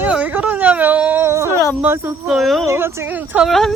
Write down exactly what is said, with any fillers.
왜 그러냐면 술 안 마셨어요? 내가 지금 잠을 한